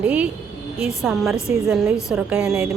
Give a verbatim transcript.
ఈ సమ్మర్ సీజన్లో ఈ సొరకాయ అనేది